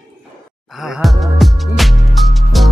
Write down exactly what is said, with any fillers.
हाँ हाँ